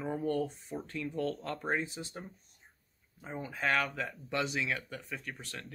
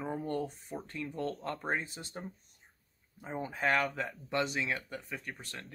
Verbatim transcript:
normal fourteen volt operating system, I won't have that buzzing at that fifty percent